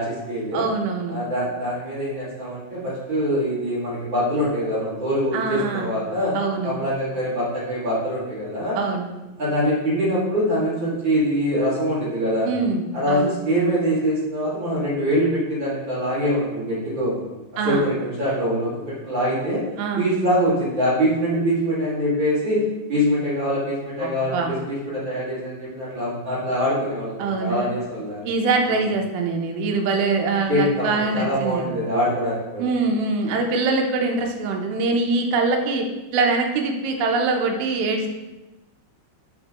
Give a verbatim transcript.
Scale. అవునవును. ఆహ్, దా దాని మీద ఏం చేస్తామంటే ఫస్టు ఇది మనకి బద్దలుంటాయి గదా! మనం తోలు ఆ! తీసిన తర్వాత అవును. కమలాకాయ, బత్తాకాయ బద్దలుంటాయి గదా! అవును. ఆహ్, దాన్ని పిండినప్పుడు దాని నుంచి వచ్చే ఇది రసం ఉండిద్ది గదా! హ్మ్. ఆ రసం అవును. స్కేల్ మీద ఏసేసిన తర్వాత మనం రెండు వేళ్ళు పెట్టి దాన్ని ఇట్లా లాగామనుకోండి గట్టిగా కాసేపు ఆ! రెండు నిమిషాలు అట్లా నొక్కి పెట్టుకొని లాగితే ఆ! పీచులాగా వచ్చిద్ది. ఆ పీచు నుండి పీచు మిఠాయి అని జెప్పేసి పీచు మిఠాయి కావాలా, పీచు మిఠాయి కావాలని అబ్బా! చెప్పేసి పీచు మిఠాయి తయారు చేసేయని చెప్పేసి అట్లా అట్లా ఆడుకునేవాళ్ళనమాట. అవునా? చాలా ఆడేసేవాళ్ళు దాన్ని. ఈసారి ట్రై చేస్తా నేనిది. ఇది భలే ఆహ్, చేయండి నాకు బాగా తప్పకుండా చాలా నచ్చింది. బావుండిద్దది ఆడుకోవడానికి కూడా. హ్మ్. హ్మ్. అది పిల్లలకి కూడా ఇంట్రెస్ట్‌గా ఉంటుంది. నేను ఈ కళ్ళకి ఇట్లా వెనక్కి తిప్పి కళ్ళల్లో కొట్టి ఏడ్చి